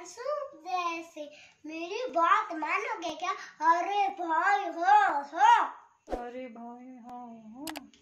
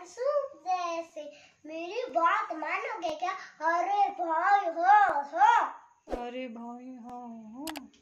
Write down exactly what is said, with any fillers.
जैसे मेरी बात मानोगे क्या? अरे भाई हो हो अरे भाई हाँ हाँ